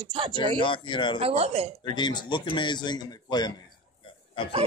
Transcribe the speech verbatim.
Touch, They're right? knocking it out of the I park. love it. Their games look amazing and they play amazing. Yeah, absolutely.